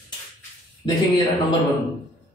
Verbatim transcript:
देखेंगे जरा number one,